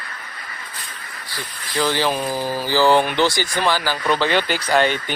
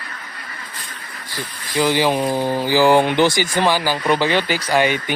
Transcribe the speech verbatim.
So yung yung dosage naman ng probiotics ay